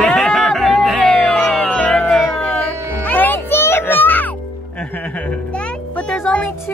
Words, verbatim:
But there's only two.